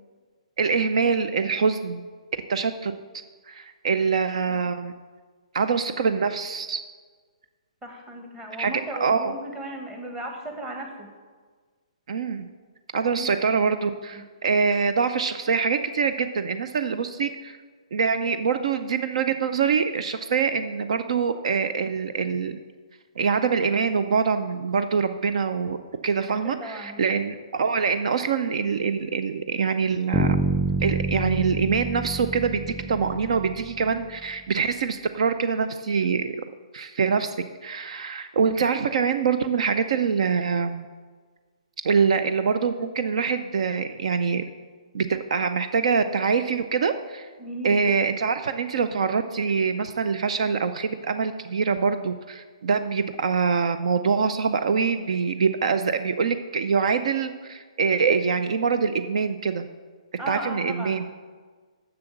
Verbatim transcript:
الإهمال، الحزن، التشتت، ال عدم الثقة بالنفس. صح عندِك حق، هو حاجة مثلًا آه. وممكن كمان ما ما بيعرفش يسيطر على نفسه. إمم، عدم السيطرة برضه، آآ ضعف الشخصية، حاجات كتيرة جدًا. الناس اللي بُصّي، ده يعني برضه دي من وجهة نظري الشخصية، إن برضه آآ ال ال هي عدم الإيمان والبُعد عن برضه ربنا و وكده، أكيد فاهمة؟ طبعًا. لإن آه، لإن أصلًا ال ال ال يعني ال ال يعني الإيمان نفسه وكده بيدّيكِ طمأنينة، وبيدّيكِ كمان بتحسّي باستقرار كده نفسي في نفسِك. وأنتِ عارفة كمان برضه من الحاجات ال ال اللي برضه ممكن الواحد يعني بتبقى محتاجة تعافي وكده، إيه هي؟ آآ أنتِ عارفة إن أنتِ لو اتعرّضتِ مثلًا لفشل أو خيبة أمل كبيرة برضه، ده بيبقى موضوع صعب أوي، بي بيبقى ز بيقول لِك يُعادل آآ يعني إيه مرض الإدمان كده، آه، التعافي من آه الإدمان. طبعًا.